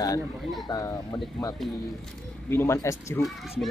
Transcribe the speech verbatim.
Dan kita menikmati minuman es jeruk. Bismillah.